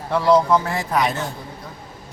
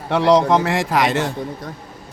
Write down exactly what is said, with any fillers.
เราลองเขาไม่ให้ถ่ายด้วยตัวนี้จ้ะ